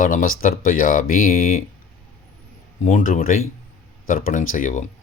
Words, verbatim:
நமஸ்தர்ப்பயாமி. மூன்று முறை தர்ப்பணம் செய்யவும்.